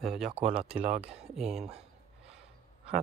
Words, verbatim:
gyakorlatilag én hát